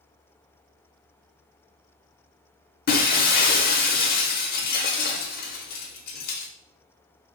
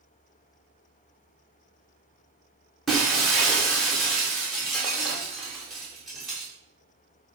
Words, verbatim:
(no speech)